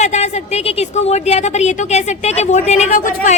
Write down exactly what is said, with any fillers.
बता सकते कि किसको वोट दिया था, पर ये तो कह सकते हैं कि वोट देने का कुछ